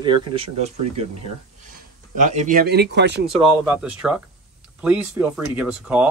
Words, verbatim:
The air conditioner does pretty good in here. Uh, if you have any questions at all about this truck, please feel free to give us a call.